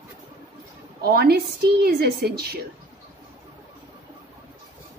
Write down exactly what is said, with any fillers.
Honesty is essential.